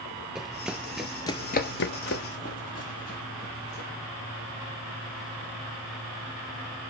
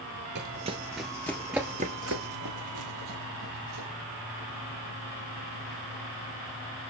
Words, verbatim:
(no speech)